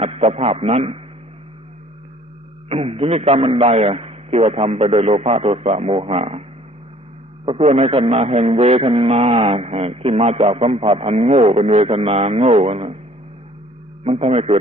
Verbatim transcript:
อัตภาพนั้น ทีนี้กรรมอันใดอ่ะที่ว่าทำไปโดยโลภะโทสะโมหะก็คือในขณะแห่งเวทนาที่มาจากสัมผัสอันโง่เป็นเวทนาโง่นะมันทำให้เกิด